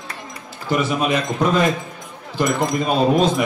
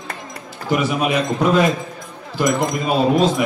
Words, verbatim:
ktoré sme mali ako prvé, ktoré kombinovalo rôzne